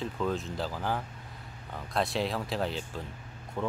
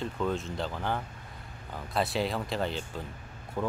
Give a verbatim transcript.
보여준다거나 어, 가시의 형태가 예쁜 그런